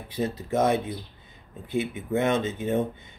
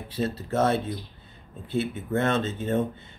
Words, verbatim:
sent to guide you and keep you grounded, you know.